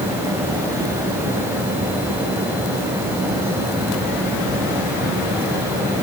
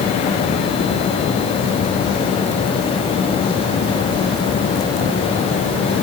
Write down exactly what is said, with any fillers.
(no speech)